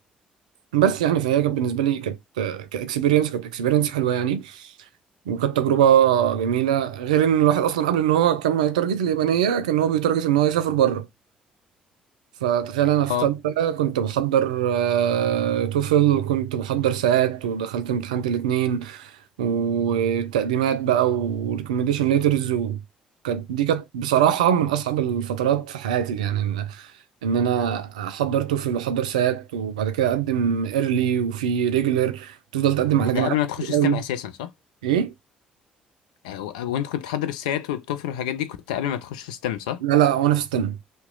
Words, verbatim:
بس يعني فهي كانت بالنسبه لي كانت كاكسبيرينس كانت اكسبيرينس حلوه يعني. وكانت تجربه جميله، غير ان الواحد اصلا قبل ان هو كان ما يتارجت اليابانيه كان هو بيتارجت ان هو يسافر بره. فتخيل انا في اه. ثالثه كنت بحضر آه، توفل، وكنت بحضر ساعات، ودخلت امتحانات الاتنين، وتقديمات بقى وريكومنديشن ليترز. وكانت دي كانت بصراحه من اصعب الفترات في حياتي يعني، ان ان انا احضر توفل واحضر ساعات وبعد كده اقدم ايرلي وفي ريجولر، تفضل تقدم على ده قبل جامعات ما تخش كتير ستيم قوي. اساسا صح؟ ايه. آه، و- وانت كنت بتحضر السات والتوفل والحاجات دي كنت قبل ما تخش ستيم صح؟ لا لا وانا في ستيم.